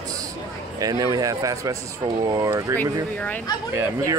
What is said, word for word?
And then we have Fast Passes for Great, Great Movie, movie Ride. Yeah, movie yeah.